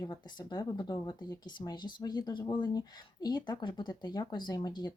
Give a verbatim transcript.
себе, вибудовувати якісь межі свої дозволені, і також будете якось взаємодіяти